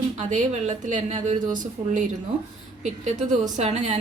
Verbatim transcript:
അതേ വെള്ളത്തിൽ തന്നെ അതൊരു ദിവസം ഫുള്ള് ഇരുന്നു. പിറ്റത്തെ ദിവസമാണ് ഞാൻ